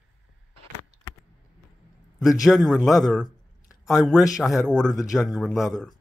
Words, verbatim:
The genuine leather, I wish I had ordered the genuine leather.